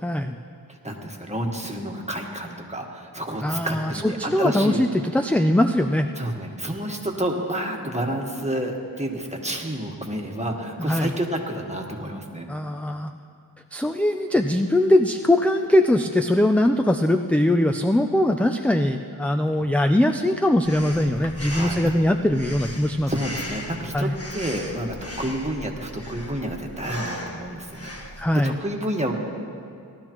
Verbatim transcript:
はい。なんていうんですか、ローンチするのが快感とか、そこを使ああ、ってみてそっちの方が楽しいって新しい人確かにいますよね。そうね、その人とうまくバランスっていうんですか、チームを組めれば、これはい。最強タッグだなと思いますね。ああ、そういう意味じゃ自分で自己完結してそれを何とかするっていうよりは、その方が確かにあの、やりやすいかもしれませんよね。自分の性はい。格に合ってるような気もします。そうですね。なんか人っはい。て、なんか得意分野と不得意分野が絶対あるなと思うんですよね。で、はい。得意分野を